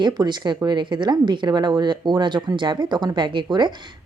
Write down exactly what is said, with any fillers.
পরিষ্কার করে রেখে দিলাম। বিকেলবেলা ওরা ওরা যখন যাবে তখন ব্যাগে করে